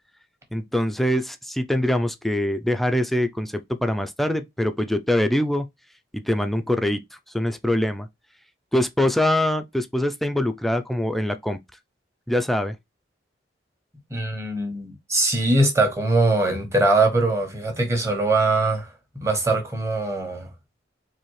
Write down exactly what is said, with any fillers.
Entonces, sí tendríamos que dejar ese concepto para más tarde, pero pues yo te averiguo y te mando un correíto, eso no es problema. Tu esposa, tu esposa está involucrada como en la compra, ya sabe. Mm, sí, está como entrada, pero fíjate que solo va, va a estar como